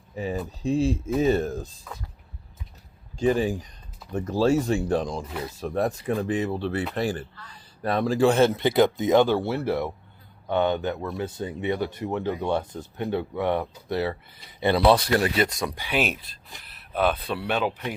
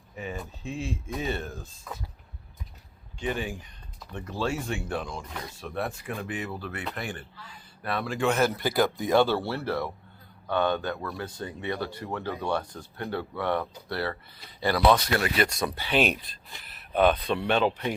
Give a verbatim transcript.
and he is getting the glazing done on his, so that's going to be able to be painted. Now I'm going to go ahead and pick up the other window uh, that we're missing, the other two window glasses pinned uh, there, and I'm also going to get some paint, uh, some metal paint